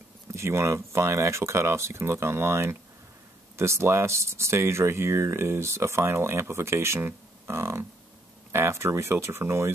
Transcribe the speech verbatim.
if you want to find actual cutoffs, you can look online. This last stage right here is a final amplification um, after we filter for noise.